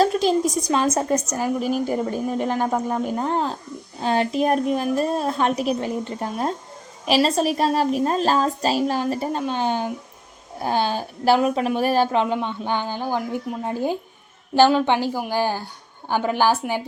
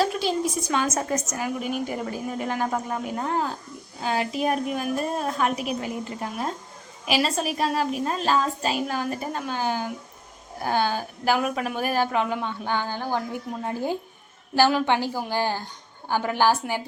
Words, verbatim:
Welcome to TNPSC small circus channel. Good evening to everybody. இந்த வீடியோவில் என்ன பார்க்கலாம் அப்படின்னா, டிஆர்பி வந்து ஹால் டிக்கெட் வெளியிட்டிருக்காங்க. என்ன சொல்லியிருக்காங்க அப்படின்னா, லாஸ்ட் டைமில் வந்துட்டு நம்ம டவுன்லோட் பண்ணும்போது ஏதாவது ப்ராப்ளம் ஆகலாம், அதனால் ஒன் வீக் முன்னாடியே டவுன்லோட் பண்ணிக்கோங்க. அப்புறம் லாஸ்ட் நேரத்தில்